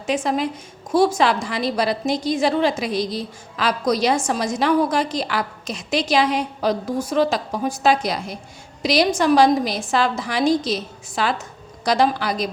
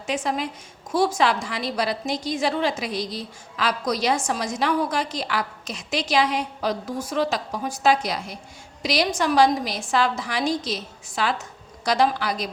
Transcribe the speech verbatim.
करते समय खूब सावधानी बरतने की ज़रूरत रहेगी। आपको यह समझना होगा कि आप कहते क्या हैं और दूसरों तक पहुंचता क्या है। प्रेम संबंध में सावधानी के साथ कदम आगे